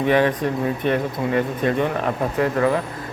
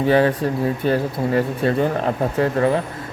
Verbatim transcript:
미안해서 눈 피해서 동네에서 제일 좋은 아파트에 들어가